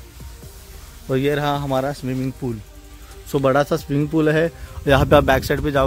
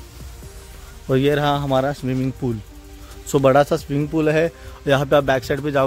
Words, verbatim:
और ये रहा हमारा स्विमिंग पूल। सो बड़ा सा स्विमिंग पूल है। यहाँ पे आप बैक साइड पे जाओ